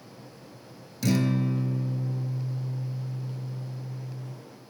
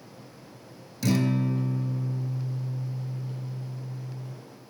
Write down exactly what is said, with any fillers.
(no speech)